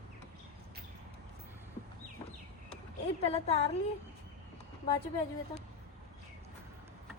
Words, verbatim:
ਇਹ ਪਹਿਲਾਂ ਤਾਰ ਲਈਏ, ਬਾਅਦ ਚ ਪੈ ਜੂਏ ਤਾਂ